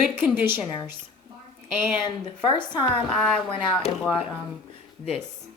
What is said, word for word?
good conditioners. And the first time I went out and bought um this.